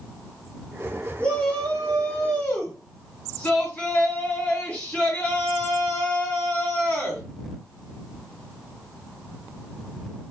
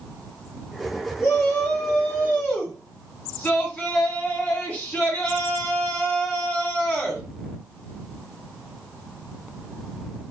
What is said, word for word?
Woo! Sophie Sugar!